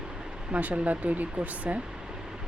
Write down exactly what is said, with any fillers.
মাশাআল্লাহ তৈরি করছে।